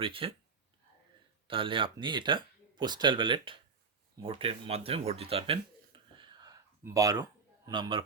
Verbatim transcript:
করেছে, তাহলে আপনি এটা পোস্টাল ব্যালট ভোটের মাধ্যমে ভোট দিতে পারবেন। বারো নম্বর